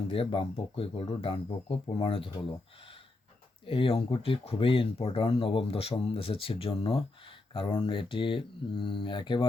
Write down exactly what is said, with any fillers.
দিয়ে বাম পক্ষ ইকুয়াল টু ডান পক্ষ প্রমাণিত হলো। এই অঙ্কটি খুবই ইম্পর্ট্যান্ট নবম দশম এসএসসির জন্য, কারণ এটি একেবারে